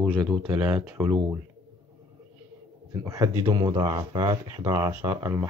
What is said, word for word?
يوجد ثلاث حلول. إذن أحدد مضاعفات إحدى عشر المحصول